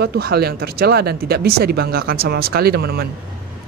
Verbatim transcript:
suatu hal yang tercela dan tidak bisa dibanggakan sama sekali, teman-teman.